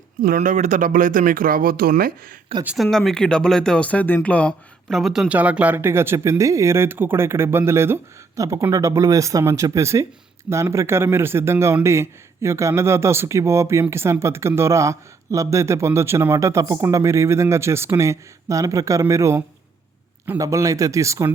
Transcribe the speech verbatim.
రెండో విడత డబ్బులు అయితే మీకు రాబోతూ ఉన్నాయి. ఖచ్చితంగా మీకు ఈ డబ్బులు అయితే వస్తాయి. దీంట్లో ప్రభుత్వం చాలా క్లారిటీగా చెప్పింది, ఏ రైతుకు కూడా ఇక్కడ ఇబ్బంది లేదు, తప్పకుండా డబ్బులు వేస్తామని చెప్పేసి. దాని ప్రకారం మీరు సిద్ధంగా ఉండి ఈ యొక్క అన్నదాత సుఖీభవ పిఎం కిసాన్ పథకం ద్వారా లబ్ధి అయితే పొందొచ్చు అనమాట. తప్పకుండా మీరు ఈ విధంగా చేసుకుని దాని ప్రకారం మీరు డబ్బులను అయితే తీసుకోండి.